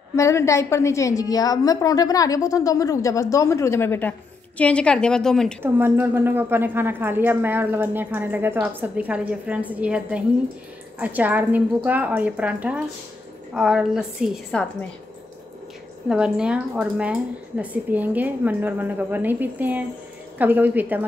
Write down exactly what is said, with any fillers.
मैंने डाइपर नहीं चेंज किया। अब मैं पराठे बना रही हूँ, बहुत दो मिनट रुक जा, बस दो मिनट रुक जा मेरा बेटा, चेंज कर दिया बस दो मिनट। तो मन्नू और मन्नू पापा ने खाना खा लिया, मैं और लवन्या खाने लगे, तो आप सब भी खा लीजिए फ्रेंड्स। ये है दही, अचार नींबू का, और ये पराठा और लस्सी साथ में। लवन्या और मैं लस्सी पियेंगे, मन्नू और मन्नू पापा नहीं पीते हैं, कभी कभी पीता है।